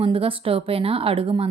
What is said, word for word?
ముందుగా స్టవ్ పైన అడుగు